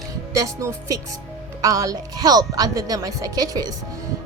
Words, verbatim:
there's no fixed uh like help other than my psychiatrist.